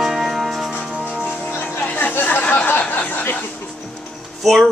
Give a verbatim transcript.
For